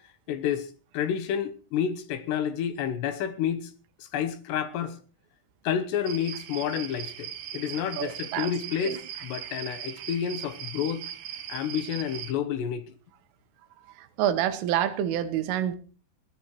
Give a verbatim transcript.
It is tradition meets technology and desert meets skyscrapers. Culture meets modern lifestyle. It is not just a tourist Absolutely. place, but an uh, experience of growth, ambition, and global unity. Oh, that's glad to hear this. And